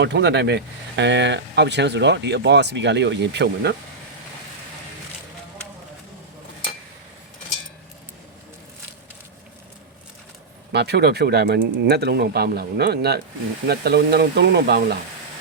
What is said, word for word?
通常တိုင်းပဲအဲအောက်ချမ်းဆိုတော့ဒီအပေါ်စပီကာလေးကိုအရင်ဖြုတ်မယ်နော်မဖြုတ်တော့ဖြုတ်တိုင်းမှာနက်တစ်လုံးတော့ပါမလားဘူးနော်နက်နက်တစ်လုံးနှလုံးသုံးလုံးတော့ပါမလား